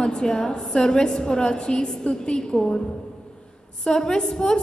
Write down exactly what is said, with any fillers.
म्हज्या सर्वेस्पराची स्तुती कोर. सर्वेस्पर